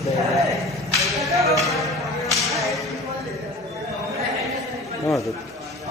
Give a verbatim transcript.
No,